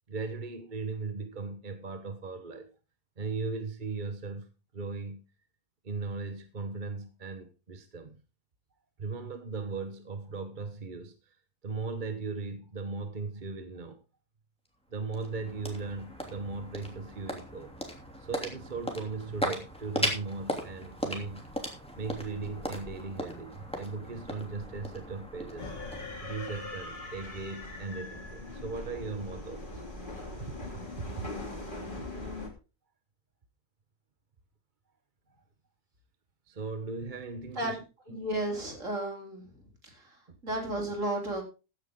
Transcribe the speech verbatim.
Gradually, reading will become a part of our life, and you will see yourself growing in knowledge, confidence, and wisdom. Remember the words of Doctor Seuss: the more that you read, the more things you will know. The more that you learn, the more places you will go. So let us all promise today to read more and make make reading a daily habit. A book is not just a set of pages; it is a friend, a guide, and a teacher. So, what are your more thoughts? So, do you have anything to That, share? yes, um, that was a lot of